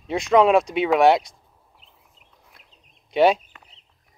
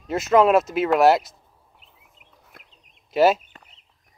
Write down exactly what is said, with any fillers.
You're strong enough to be relaxed. Okay?